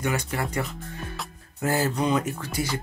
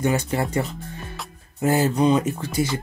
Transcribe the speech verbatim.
dans l'aspirateur. Ouais, bon, écoutez, j'ai